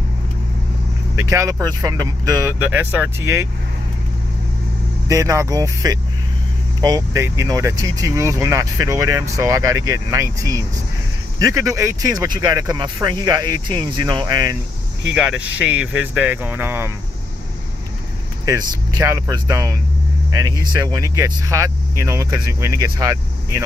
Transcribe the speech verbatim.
The calipers from the, the, the S R T eight, they're not going to fit. Oh, they, you know, the T T wheels will not fit over them, so I got to get nineteens. You could do eighteens, but you got to come. My friend, he got eighteens, you know, and he got to shave his daggone, um, his calipers down. And he said when it gets hot, you know, because when it gets hot,